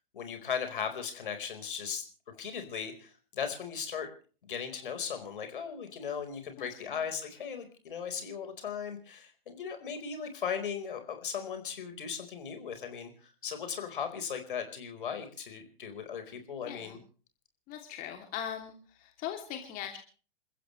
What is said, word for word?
When you kind of have those connections just repeatedly, that's when you start getting to know someone, like, oh, like, you know, and you can break the ice, like, "Hey, like, you know, I see you all the time." And, you know, maybe, like, finding, uh, uh, someone to do something new with, I mean, so what sort of hobbies like that do you like to do with other people? I Yeah, mean that's true. Um, so I was thinking actually.